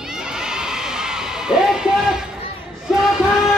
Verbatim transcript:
एक